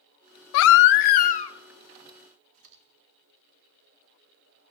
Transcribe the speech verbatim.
(no speech)